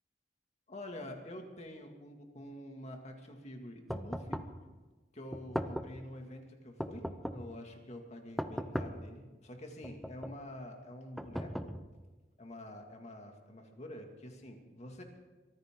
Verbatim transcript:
Olha, eu tenho um- uma action figure Luffy, que eu comprei no evento que eu fui. Eu acho que eu paguei bem caro nele. Só que assim, é uma, é um boneco, é uma, é uma, é uma figura que assim, você